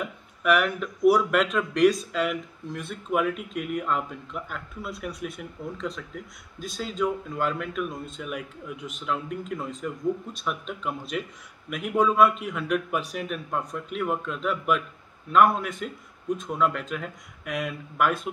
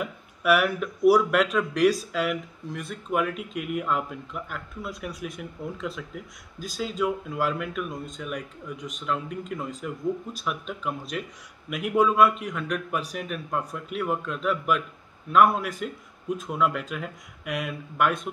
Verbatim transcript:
And और better base and music quality के लिए आप इनका एक्टिव नॉइज़ कैंसिलेशन ऑन कर सकते हैं, जिससे जो इन्वायरमेंटल नॉइज़ है लाइक जो सराउंडिंग की नॉइज़ है वो कुछ हद तक कम हो जाए। नहीं बोलूँगा कि hundred percent and perfectly work करता है, बट ना होने से कुछ होना बेटर है। एंड बाईस